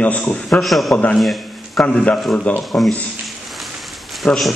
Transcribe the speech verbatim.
wniosków. Proszę o podanie kandydatur do komisji. Proszę.